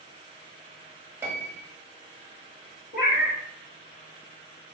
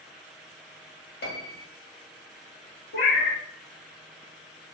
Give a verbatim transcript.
(no speech)